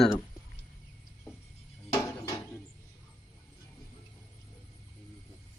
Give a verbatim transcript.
Anladım.